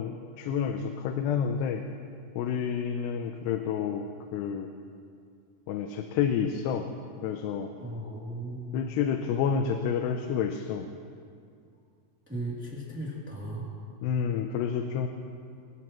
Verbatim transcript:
출근을 계속 하긴 하는데 우리는 그래도 그 뭐냐 재택이 있어. 그래서 일주일에 두 번은 재택을 할 수가 있어. 되게 시스템이 좋다. 음, 그래서 좀